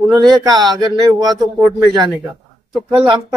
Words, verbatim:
उन्होंने कहा अगर नहीं हुआ तो कोर्ट में जाने का। तो कल हम